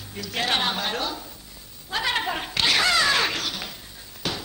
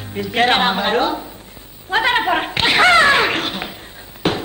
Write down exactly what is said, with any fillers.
పిలిచారా అమ్మగారు?